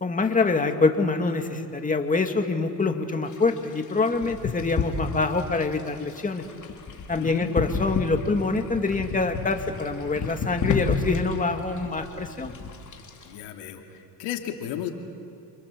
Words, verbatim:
Con más gravedad, el cuerpo humano necesitaría huesos y músculos mucho más fuertes y probablemente seríamos más bajos para evitar lesiones. También el corazón y los pulmones tendrían que adaptarse para mover la sangre y el oxígeno bajo más presión. Ya veo. ¿Crees que podemos